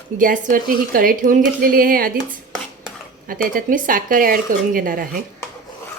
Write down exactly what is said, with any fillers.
गॅसवरती ही कढई ठेवून घेतलेली आहे आधीच. आता याच्यात मी साखर ॲड करून घेणार आहे.